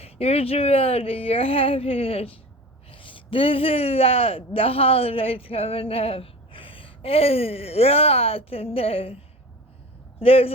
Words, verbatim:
your stability, your happiness. This is uh, the holidays coming up. And lots and this. There's